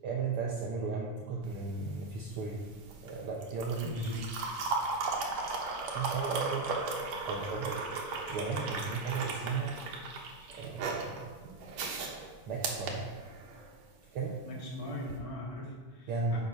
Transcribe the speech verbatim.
اعمل انت عايز تعمله يعني، فكك من ان في ستوري. آه لا يلا جي جي مش عارف اقول زمان كان في حاجه اسمها ماكس كده ماكس ماين. اه كان